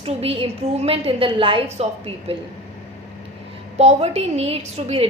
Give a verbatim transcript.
to be improvement in the lives of people. Poverty needs to be